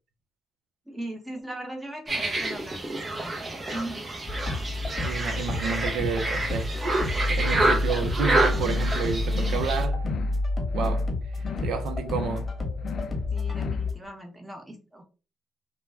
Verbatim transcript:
Y sí, la verdad yo me quedaría con los Narcisos Lacandón. Sí, ima imagínate que, no sé, ejercicio físico, por ejemplo, y te toque hablar, guau, sería bastante incómodo. Sí, definitivamente, no, y